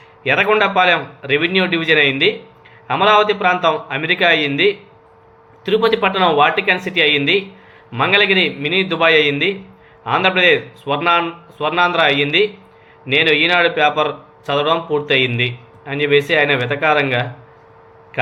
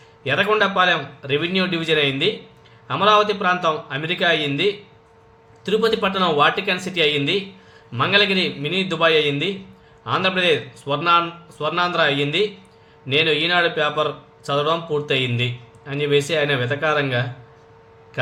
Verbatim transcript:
Yerragondapalem revenue division అయింది. అమరావతి ప్రాంతం America అయ్యింది. తిరుపతి పట్టణం వాటికన్ సిటీ అయ్యింది. మంగళగిరి మినీ దుబాయ్ అయ్యింది. ఆంధ్రప్రదేశ్ స్వర్ణా స్వర్ణాంధ్ర అయ్యింది. నేను ఈనాడు పేపర్ చదవడం పూర్తయింది అని చెప్పేసి ఆయన వెతకారంగా